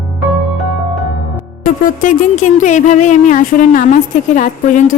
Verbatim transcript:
তো প্রত্যেক দিন কিন্তু এইভাবেই আমি আসরের নামাজ থেকে রাত পর্যন্ত